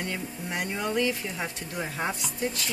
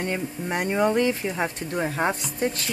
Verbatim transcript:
And manually, if you have to do a half stitch